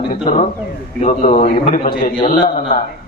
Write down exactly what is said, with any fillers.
ಮಿತ್ರರು ಇವತ್ತು ಇಬ್ಬರಿ ಪಂಚಾಯತಿ ಎಲ್ಲ ನನ್ನ